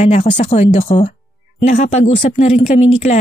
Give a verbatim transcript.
na ako sa kondo ko. Nakapag-usap na rin kami ni Clara